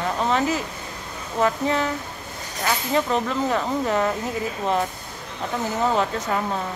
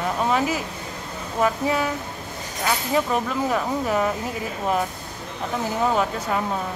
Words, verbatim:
Nah, Om Andi, wattnya, akinya problem nggak? Enggak, ini irit watt atau minimal wattnya sama.